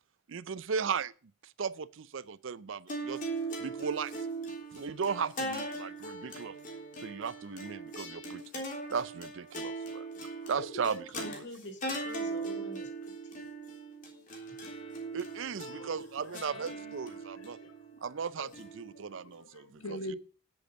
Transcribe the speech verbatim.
You can say hi, stop for two seconds, tell him bye. Just be polite. You don't have to be like ridiculous. So you have to remain because you're pretty. That's ridiculous, man. That's child behavior. It is because I mean I've heard stories. I've not I've not had to deal with all that nonsense because it,